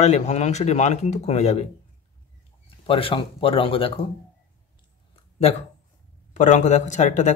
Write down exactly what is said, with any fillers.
বাড়ালে ভগ্নাংশটির মান কিন্তু কমে যাবে। পরের পরের অঙ্ক দেখো দেখো পরের অঙ্ক দেখো চারেরটা দেখো।